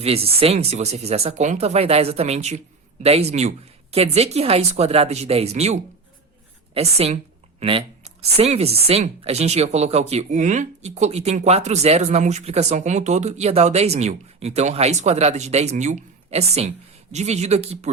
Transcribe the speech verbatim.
vezes cem, se você fizer essa conta, vai dar exatamente dez mil. Quer dizer que raiz quadrada de dez mil é cem, né? cem vezes cem, a gente ia colocar o quê? O um e, e tem quatro zeros na multiplicação como um todo, ia dar o dez mil. Então, raiz quadrada de dez mil é cem. Dividido aqui por